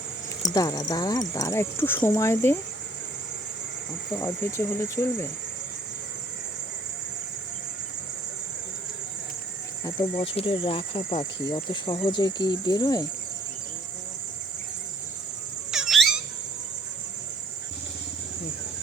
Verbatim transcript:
দাঁড়া দাঁড়া দাঁড়া একটু সময় দে, অত অধৈর্য হলে চলবে? এত বছরের রাখা পাখি অত সহজে কি বেরোয়?